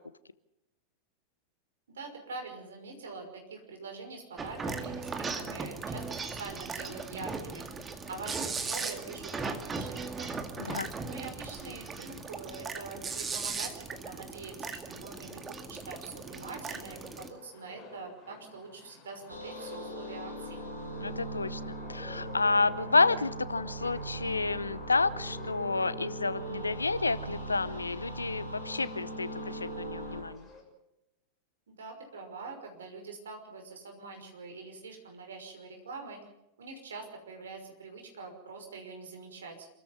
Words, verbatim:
покупки. Да, ты правильно заметила, таких предложений с подарками часто специально яркие. А в разных самые обычные помогать, когда надеяться, что ребенок будет читать все внимательно и попадутся на это так, что лучше всегда смотреть все условия акций. Это точно. А бывает ли в таком случае м, так, что из-за вот недоверия к рекламе люди вообще перестают обращать на нее внимание? Да, ты права, когда люди сталкиваются с обманчивой или слишком навязчивой рекламой, у них часто появляется привычка просто ее не замечать.